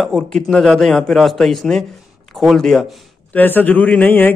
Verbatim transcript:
और कितना ज्यादा यहाँ पे रास्ता इसने खोल दिया। तो ऐसा जरूरी नहीं है